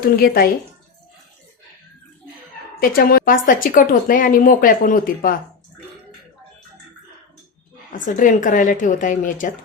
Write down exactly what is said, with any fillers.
तून घेत आहे, त्याच्यामुळे पास्ता चिकट होत नाही आणि मोकळ्या पण होतील. पहा असं ड्रेन करायला ठेवत आहे मी याच्यात.